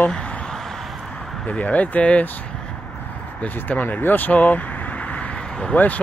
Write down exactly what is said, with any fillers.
de diabetes, del sistema nervioso, los huesos.